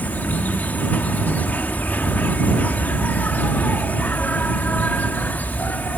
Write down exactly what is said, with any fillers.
(no speech)